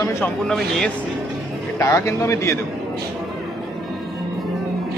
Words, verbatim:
আমি সম্পূর্ণ আমি নিয়ে এসেছি, টাকা কিন্তু আমি দিয়ে দেবো।